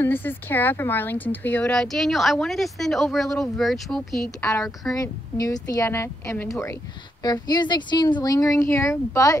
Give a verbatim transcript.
And this is Kara from Arlington Toyota. Daniel, I wanted to send over a little virtual peek at our current new Sienna inventory. There are a few sixteens lingering here, but